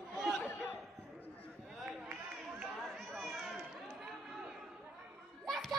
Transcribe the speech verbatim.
Let's go!